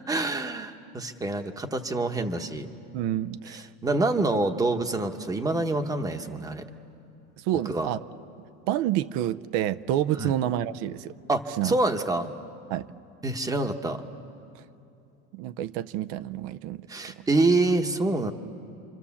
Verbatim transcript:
確かになんか形も変だし。うん。な、何の動物なのかちょっと未だにわかんないですもんね、あれ。そう、僕は。あ、バンディクーって動物はい。の名前らしいですよ。あ、ちなみに。そうなんですか？はい。え、知らなかった。なんかイタチみたいなのがいるんですけど。ええー、そうなん